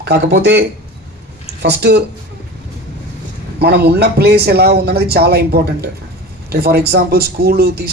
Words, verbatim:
కాకపోతే ఫస్ట్ మనం ఉన్న ప్లేస్ ఎలా ఉందన్నది చాలా ఇంపార్టెంట్. ఫర్ ఎగ్జాంపుల్ స్కూలు తీసుకు